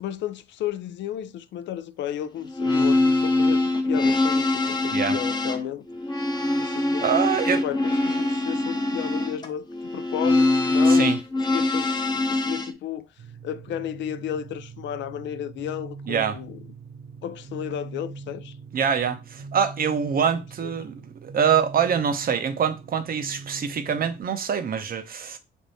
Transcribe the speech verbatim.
bastantes pessoas diziam isso nos comentários. Epá, ele começou, ele começou a fazer piadas yeah. realmente. Ah, eu... Vai, mas isso é piada mesmo de propósito, não? Sim. Seria tipo a pegar na ideia dele e transformar à maneira dele, com yeah. a personalidade dele, percebes? Yeah, yeah. Ah, eu antes, uh, olha, não sei, enquanto quanto a isso especificamente, não sei, mas uh,